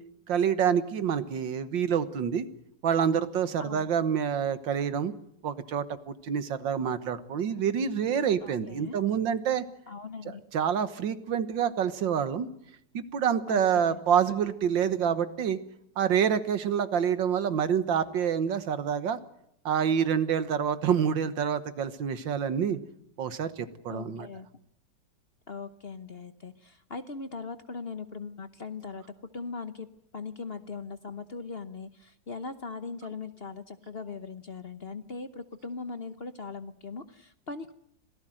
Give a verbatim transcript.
కలియడానికి మనకి వీలవుతుంది. వాళ్ళందరితో సరదాగా మే కలియడం, ఒక చోట కూర్చొని సరదాగా మాట్లాడుకోవడం. ఇది వెరీ రేర్ అయిపోయింది. ఓకే. ఇంతకుముందంటే చ అవునండి. చాలా ఫ్రీక్వెంట్‌గా కలిసేవాళ్ళం. ఇప్పుడు అంత పాసిబిలిటీ లేదు కాబట్టి, ఆ రేర్ అకేషన్‌లో కలియడం వల్ల మరింత ఆప్యాయంగా, సరదాగా ఆహ్, ఈ రెండు ఏళ్ల తర్వాత, మూడు ఏళ్ల తర్వాత కలిసిన విషయాలన్నీ ఒకసారి చెప్పుకోవడం ఓకే. అనమాట. ఓకే అండి అయితే. అయితే మీ తర్వాత కూడా నేనిప్పుడు మాట్లాడిన తర్వాత కుటుంబానికి, పనికి మధ్య ఉన్న సమతుల్యాన్ని ఎలా సాధించాలో మీరు చాలా చక్కగా వివరించారండి. అంటే ఇప్పుడు కుటుంబం అనేది కూడా చాలా ముఖ్యము. పని